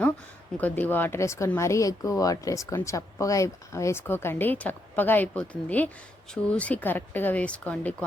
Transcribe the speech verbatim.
ఇంకొద్ది వాటర్ వేసుకొని మరీ ఎక్కువ వాటర్ వేసుకొని చప్పగా వేసుకోకండి, చప్పగా అయిపోతుంది. చూసి కరెక్ట్గా వేసుకోండి.